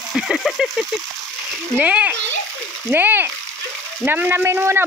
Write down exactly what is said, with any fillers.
Nek, Nek, nam namin muna